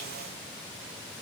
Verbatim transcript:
(no speech)